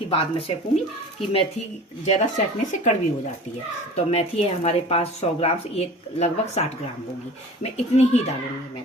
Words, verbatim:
बाद में सेकूंगी कि मेथी ज़्यादा सेकने से कड़वी हो जाती है। तो मेथी है हमारे पास सौ ग्राम से, ये लगभग साठ ग्राम होगी। मैं इतनी ही डालूंगी मैं